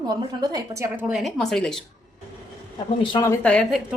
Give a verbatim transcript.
Normal ઠંડો થાય પછી આપણે થોડું એને મસળી લઈશું. આપણું મિશ્રણ હવે તૈયાર થાય.